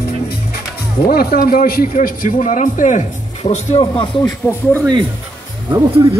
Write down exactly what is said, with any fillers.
No a tam další crash, Přivon Aramte, Prostějov, Matouš Pokorný, nebo Filip